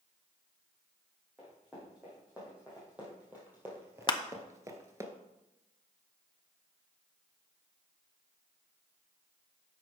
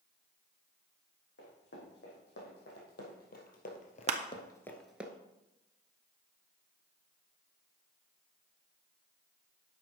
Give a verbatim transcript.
(no speech)